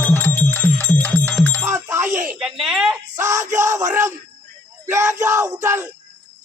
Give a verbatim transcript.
தாயே என்ன சாக வரம் வேக உடல்